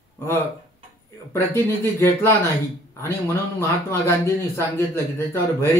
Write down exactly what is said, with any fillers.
प्रतिनिधी घेतला नाही आणि म्हणून महात्मा गांधींनी सांगितलं की त्याच्यावर भैरी